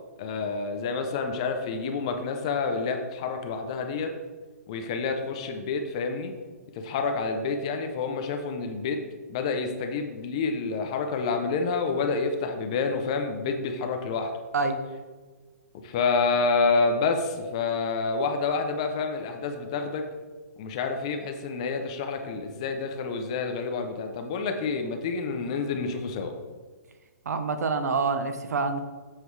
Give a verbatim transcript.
آه زي مثلا مش عارف يجيبوا مكنسه اللي هي بتتحرك لوحدها ديت ويخليها تخش البيت، فاهمني، تتحرك على البيت يعني. فهم شافوا ان البيت بدأ يستجيب ليه الحركه اللي عاملينها وبدأ يفتح بيبان، وفاهم البيت بيتحرك لوحده. ايوه. فبس فواحده واحده بقى فاهم الاحداث بتاخدك ومش عارف ايه، بحيث ان هي تشرح لك ازاي دخل وازاي اتغلبوا على البتاع. طب بقول لك ايه، ما تيجي ننزل نشوفه سوا؟ عامة انا اه انا نفسي فعلا